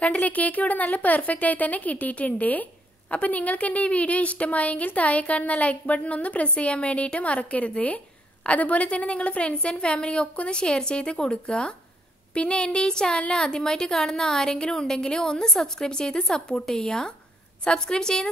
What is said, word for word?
കണ്ടില്ലേ, കേക്ക് ഇവിടെ നല്ല പെർഫെക്റ്റ് ആയി തന്നെ കിട്ടിയിട്ടുണ്ട്. അപ്പോൾ നിങ്ങൾക്ക് എൻ്റെ ഈ വീഡിയോ ഇഷ്ടമായെങ്കിൽ താഴെ കാണുന്ന ലൈക്ക് ബട്ടൺ ഒന്ന് പ്രസ് ചെയ്യാൻ വേണ്ടിയിട്ട് മറക്കരുത്. അതുപോലെ തന്നെ നിങ്ങൾ ഫ്രണ്ട്സ് ആൻഡ് ഫാമിലി ഒക്കെ ഒന്ന് ഷെയർ ചെയ്ത് കൊടുക്കുക. പിന്നെ എൻ്റെ ഈ ചാനൽ ആദ്യമായിട്ട് കാണുന്ന ആരെങ്കിലും ഉണ്ടെങ്കിൽ ഒന്ന് സബ്സ്ക്രൈബ് ചെയ്ത് സപ്പോർട്ട് ചെയ്യുക. സബ്സ്ക്രൈബ് ചെയ്യുന്ന